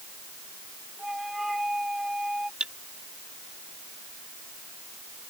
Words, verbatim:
(no speech)